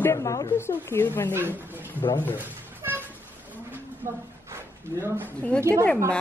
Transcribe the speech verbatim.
Their mouth is so cute when they eat. Brown. Look at their mouth.